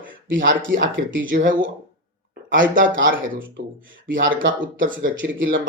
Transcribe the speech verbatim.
बिहार की आकृति जो है वो आयताकार है दोस्तों। बिहार का उत्तर से दक्षिण की लंबाई